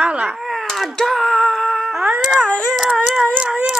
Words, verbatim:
了。